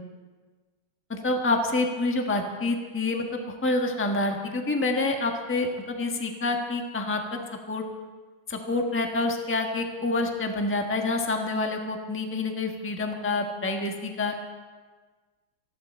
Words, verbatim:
मतलब आपसे पूरी जो बातचीत थी ये मतलब बहुत ज़्यादा शानदार थी क्योंकि मैंने आपसे मतलब ये सीखा कि कहाँ तक सपोर्ट सपोर्ट रहता है उसके आगे एक ओवर स्टेप बन जाता है जहाँ सामने वाले को अपनी कहीं न कहीं फ्रीडम का, प्राइवेसी का